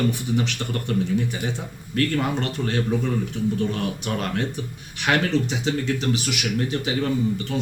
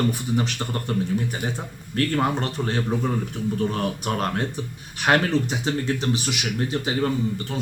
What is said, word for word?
المفروض انها مش هتاخد اكتر من يومين ثلاثه. بيجي معاه مراته اللي هي بلوجر اللي بتقوم بدورها تارا عماد، حامل وبتهتم جدا بالسوشيال ميديا، وتقريبا بتنشر